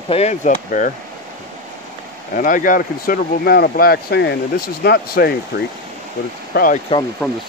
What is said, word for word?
Pans up there, and I got a considerable amount of black sand, and this is not the same creek, but it's probably coming from the